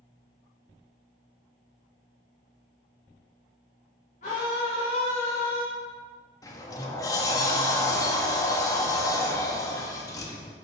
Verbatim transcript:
(no speech)